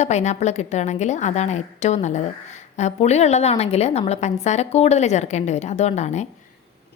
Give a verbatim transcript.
Pineapple കിട്ടുകയാണെങ്കിൽ അതാണ് ഏറ്റവും നല്ലത്. പുളിയുള്ളതാണെങ്കിൽ നമ്മൾ പഞ്ചസാര കൂടുതൽ ചേർക്കേണ്ടി വരും, അതുകൊണ്ടാണ്.